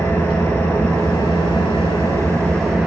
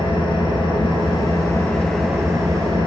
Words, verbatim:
(no speech)